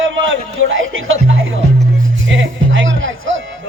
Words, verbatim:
जोडायची का काय रो ए ऐक